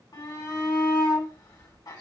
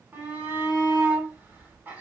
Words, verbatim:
(no speech)